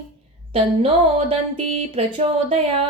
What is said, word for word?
तन्नो दन्ती प्रचोदयात्।